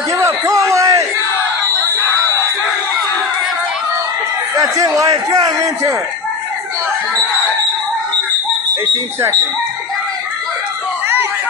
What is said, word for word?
Give up, come on, Wyatt! That's it, Wyatt, drive into it. eighteen seconds.